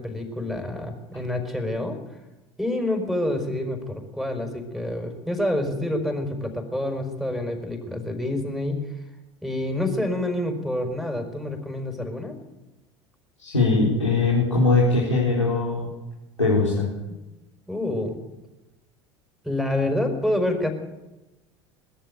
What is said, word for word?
película en H B O y no puedo decidirme por cuál, así que ya sabes, estoy rotando entre plataformas, estaba viendo ahí películas de Disney y no sé, no me animo por nada. ¿Tú me recomiendas alguna? Sí, eh, ¿cómo de qué género te gusta? Uh, la verdad puedo ver